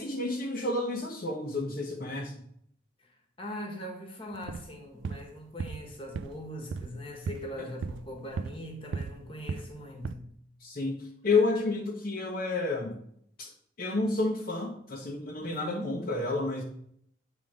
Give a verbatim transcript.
Recentemente teve o show da Luísa Sonza, não sei se você conhece. Ah, já ouvi falar, assim, mas não conheço as músicas, né? Eu sei que ela já tocou com a Anitta, mas não conheço muito. Sim, eu admito que eu é... Eu não sou muito fã, assim, eu não tenho nada contra ela, mas